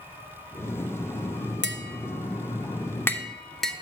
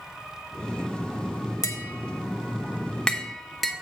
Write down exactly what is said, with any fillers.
(no speech)